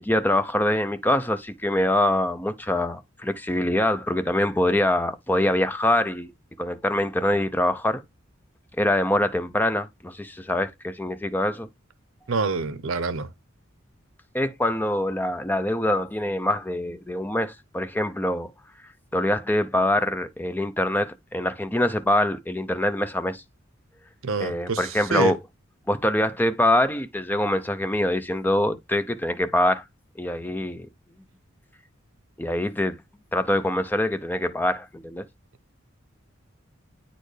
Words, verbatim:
a trabajar desde mi casa, así que me da mucha flexibilidad porque también podría, podía viajar y, y conectarme a internet y trabajar. Era de mora temprana, no sé si sabes qué significa eso. No, la verdad no. Es cuando la, la deuda no tiene más de, de un mes. Por ejemplo, te olvidaste de pagar el internet. En Argentina se paga el, el internet mes a mes. No, Eh, pues por sí. ejemplo, vos te olvidaste de pagar y te llega un mensaje mío diciéndote que tenés que pagar. Y ahí, y ahí te trato de convencer de que tenés que pagar, ¿me entendés?